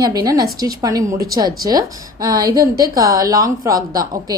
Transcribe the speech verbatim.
அப்படின்னா நான் ஸ்டிச் பண்ணி முடிச்சாச்சு. இது வந்து லாங் ஃப்ராக் தான். ஓகே,